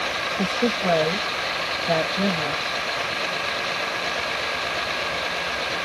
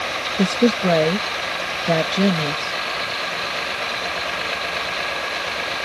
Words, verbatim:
This was brave, that genius.